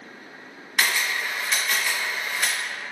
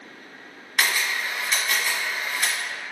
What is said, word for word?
(no speech)